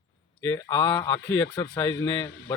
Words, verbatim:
કે આ આખી એક્સરસાઇઝને